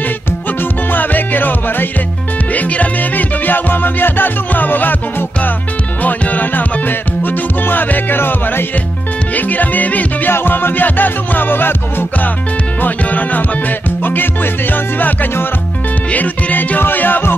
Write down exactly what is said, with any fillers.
utuku mwabekero baraire bingira mebintu bya mwama bya tatu mwabo bakubuka onyola na mape utuku mwabekero baraire bingira mebintu bya mwama bya tatu mwabo bakubuka onyola na mape okikwete yonsi bakanyora irutire jo yabo